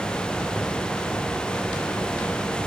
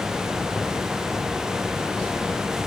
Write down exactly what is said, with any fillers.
(no speech)